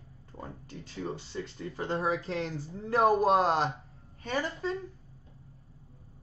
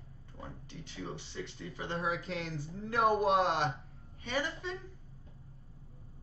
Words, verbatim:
twenty-two of sixty for the Hurricanes. Noah Hanifin.